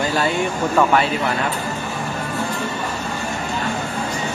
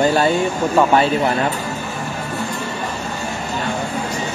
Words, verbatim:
ไปไลฟ์คนต่อไปดีกว่านะครับ